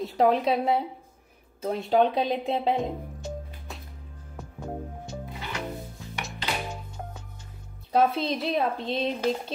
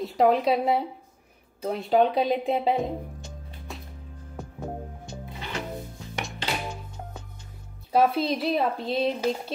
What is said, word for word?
Install करना है तो इंस्टॉल कर लेते हैं पहले। काफ़ी इजी, आप ये देख के